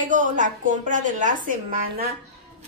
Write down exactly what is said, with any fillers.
Traigo la compra de la semana.